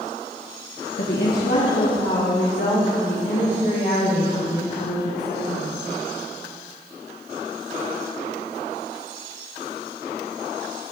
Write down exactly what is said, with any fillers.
But the intellectual power results from the immateriality of the intelligence